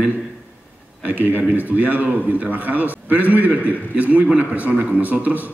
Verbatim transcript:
Hay que llegar bien estudiado, bien trabajado, pero es muy divertido y es muy buena persona con nosotros.